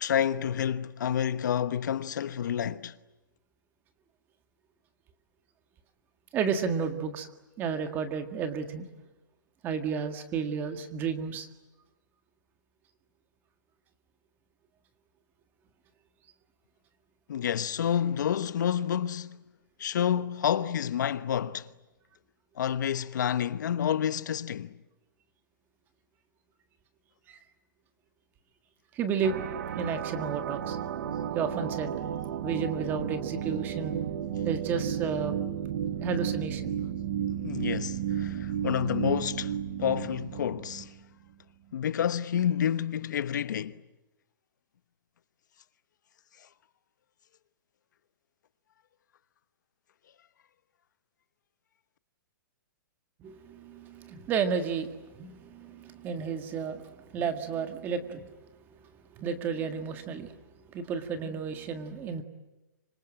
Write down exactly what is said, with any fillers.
trying to help America become self reliant. Edison notebooks. I recorded everything: ideas, failures, dreams. Yes, so those notebooks show how his mind worked, always planning and always testing. He believed in action over talks. He often said, vision without execution is just uh, hallucination. Yes, one of the most powerful quotes because he lived it every day. The energy in his uh, labs were electric, literally and emotionally. People felt innovation in